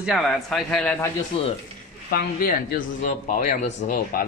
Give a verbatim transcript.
下来拆开呢，它就是方便，就是说保养的时候把